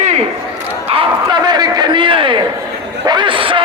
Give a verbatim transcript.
আপনাদেরকে নিয়ে পরিশ্রম